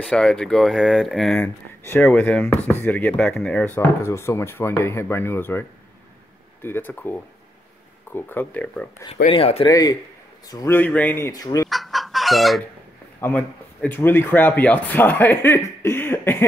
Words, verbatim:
Decided to go ahead and share with him since he's got to get back in the airsoft because it was so much fun getting hit by noodles, right? Dude, that's a cool, cool cup there, bro. But anyhow, today it's really rainy. It's really outside. I'm a, it's really crappy outside.